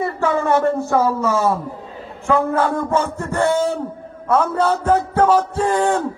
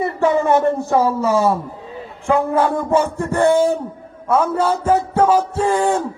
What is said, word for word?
নির্ধারণ হবে ইনশাআল্লাহ। সংগ্রামী উপস্থিতি, আমরা দেখতে পাচ্ছি